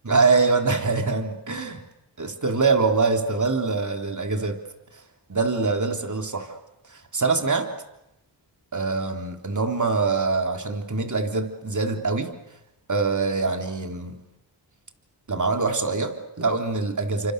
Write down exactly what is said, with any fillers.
ايوه ده يعني استغلال، والله استغلال للاجازات. ده ال... ده الاستغلال الصح. بس انا سمعت آم، ان هم عشان كميه الاجازات زادت قوي، آه، يعني لما عملوا احصائيه لقوا ان الاجازات